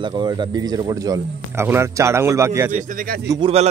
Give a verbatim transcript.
দেখো এটা ব্রিজের উপর জল, এখন আর চার আঙুল বাকি আছে। দুপুরবেলা